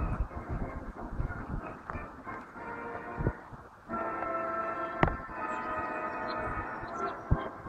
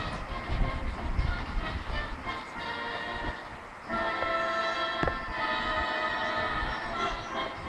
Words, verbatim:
(no speech)